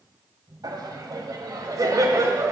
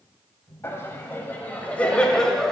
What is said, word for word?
(no speech)